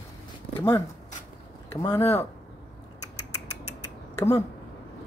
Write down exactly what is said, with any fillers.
Come on. Come on out. Come on.